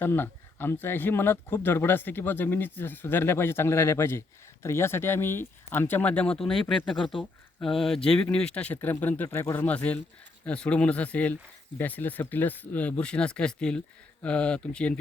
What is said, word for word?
असताना आमच्याही मनात खूप धडपड असते की बा जमिनी सुधारल्या पाहिजे, चांगल्या राहिल्या पाहिजे. तर यासाठी आम्ही आमच्या माध्यमातूनही प्रयत्न करतो. जैविक निविष्ठा शेतकऱ्यांपर्यंत ट्रायकोडर्मा असेल, सुडोमोनास असेल, बॅसिलस सबटिलस बुरशीनाशके असतील, तुमची एन